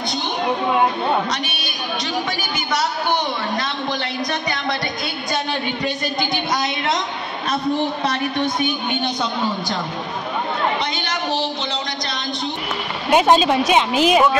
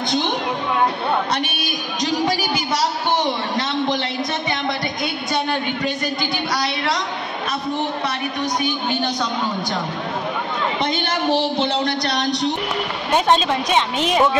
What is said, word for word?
अनि जुन पनि विभागको नाम बोलाइन्छ त्यहाँबाट एकजना रिप्रेजेन्टेटिभ आएर आफ्नो पारितोषिक लिन सक्नुहुन्छ। पहिला म बोलाउन चाहन्छु गाइस, अहिले भने चाहिँ हामी